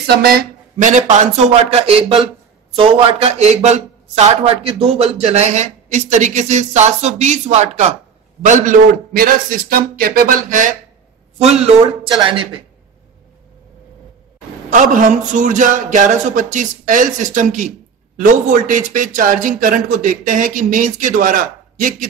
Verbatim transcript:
समय मैंने पाँच सौ वाट का एक बल्ब, सौ वाट का एक बल्ब, साठ वाट के दो बल्ब जलाए हैं। इस तरीके से सात सौ बीस वाट का बल्ब लोड मेरा सिस्टम कैपेबल है फुल लोड चलाने पे। अब हम सूर्जा ग्यारह सौ पच्चीस एल सिस्टम की लो वोल्टेज पे चार्जिंग करंट को देखते हैं कि मेंस के द्वारा ये